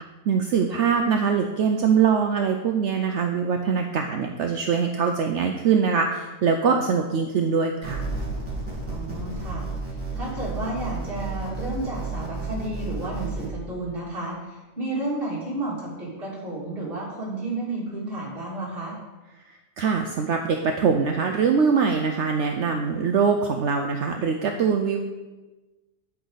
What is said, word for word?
หนังสือภาพนะคะหรือเกมจำลองอะไรพวกเนี้ยนะคะวิวัฒนาการเนี่ยก็จะช่วยให้เข้าใจง่ายขึ้นนะคะแล้วก็สนุกยิ่งขึ้นด้วยค่ะ อ๋อค่ะถ้าเกิดว่าอยากจะเริ่มจากสารคดีหรือว่าหนังสือการ์ตูนนะคะมีเรื่องไหนที่เหมาะกับเด็กประถมหรือว่าคนที่ไม่มีพื้นฐานบ้างล่ะคะค่ะสำหรับเด็กประถมนะคะหรือมือใหม่นะคะแนะนำโลกของเรานะคะหรือการ์ตูนวิ